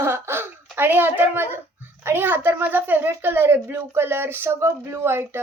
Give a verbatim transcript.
आणि हा तर माझा आणि हा तर माझा फेवरेट कलर आहे, ब्लू कलर. सगळं ब्लू आयटम.